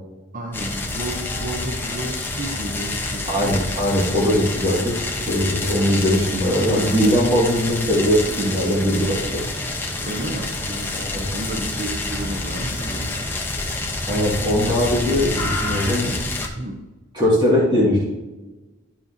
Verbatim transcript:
Aynen. Bu, bu şekilde aynen, aynen. O da etkilerdi. Onu izlemiştim. Yani birden fazla bir şey sayılıyor. Dünyadan bir başka. Yani onlar da bir köstebek diye bir